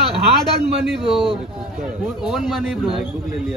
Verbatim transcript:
Hard earn money bro, own money bro.